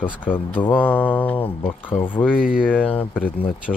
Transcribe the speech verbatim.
Каскад два, боковые, преднатяжные.